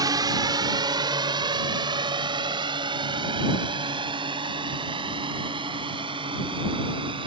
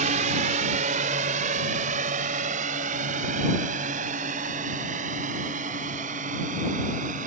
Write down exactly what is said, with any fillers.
(no speech)